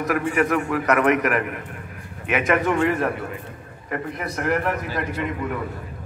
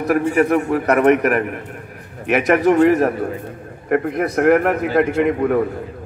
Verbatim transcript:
तर मी त्याचं कारवाई करावी, याच्यात जो वेळ जातो त्यापेक्षा सगळ्यांनाच एका ठिकाणी बोलवलं.